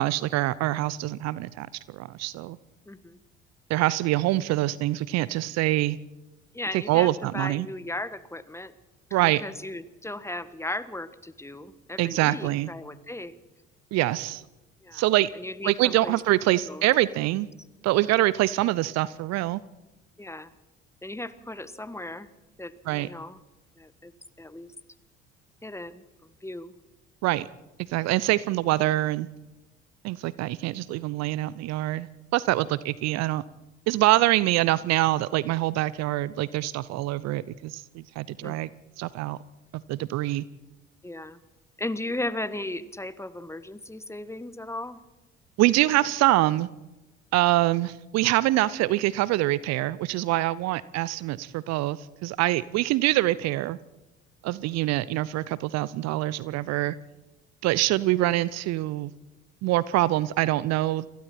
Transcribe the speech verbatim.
Like our, our house doesn't have an attached garage, so mm-hmm. there has to be a home for those things. We can't just say yeah, take all of that money. Yeah, you have to buy new yard equipment, right? Because you still have yard work to do. Every exactly. I would think. Yes. Yeah. So like like we don't have to replace to everything, but we've got to replace some of the stuff for real. Yeah. Then you have to put it somewhere that right. you know that it's at least hidden from view. Right. Exactly, and safe from the weather and things like that. You can't just leave them laying out in the yard. Plus, that would look icky. I don't. It's bothering me enough now that like my whole backyard, like there's stuff all over it because we've had to drag stuff out of the debris. Yeah. And do you have any type of emergency savings at all? We do have some. Um, we have enough that we could cover the repair, which is why I want estimates for both, because I we can do the repair of the unit, you know, for a couple thousand dollars or whatever. But should we run into more problems, I don't know